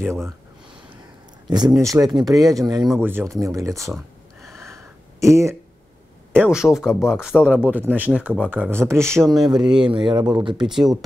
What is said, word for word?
делаю. Если мне человек неприятен, я не могу сделать милое лицо. И я ушел в кабак, стал работать в ночных кабаках. Запрещенное время, я работал до пяти утра.